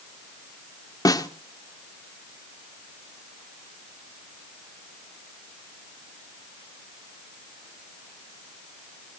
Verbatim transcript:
(no speech)